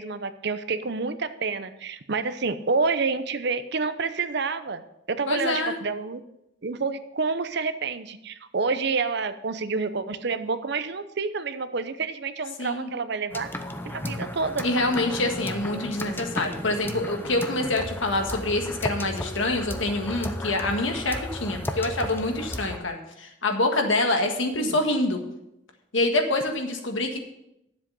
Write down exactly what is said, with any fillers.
uma vaquinha, eu fiquei com muita pena. Mas assim, hoje a gente vê que não precisava. Eu tava Pois olhando as fotos é. dela, e falou que como se arrepende. Hoje ela conseguiu reconstruir a boca, mas não fica a mesma coisa. Infelizmente é um trauma que Sim. ela vai levar a vida toda. E realmente, assim, é muito desnecessário. Por exemplo, o que eu comecei a te falar sobre esses que eram mais estranhos, eu tenho um que a minha chefe tinha, porque eu achava muito estranho, cara. A boca dela é sempre sorrindo. E aí depois eu vim descobrir que